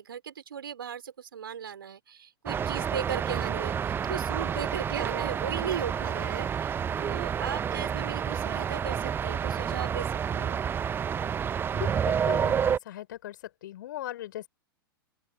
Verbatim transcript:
घर के तो छोड़िए बाहर से कुछ सामान लाना है, कोई चीज़ दे कर के आनी है, कोई सूट दे कर के आना है, वही नहीं हो पा रहा है। तो आप क्या इसमें मेरी कुछ सहायता कर सकती हैं, कुछ सुझाव दे सकती हैं? सहायता कर सकती हूँ और जैसे